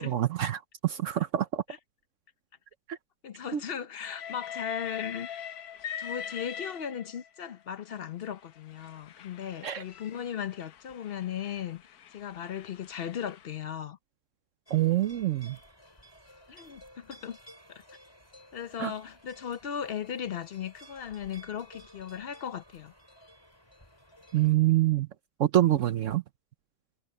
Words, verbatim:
것 같아요. 저도 막 잘 저 제 기억에는 진짜 말을 잘 안 들었거든요. 근데 저희 부모님한테 여쭤보면은 제가 말을 되게 잘 들었대요. 오. 그래서 근데 저도 애들이 나중에 크고 나면은 그렇게 기억을 할 것 같아요. 음. 어떤 부분이요?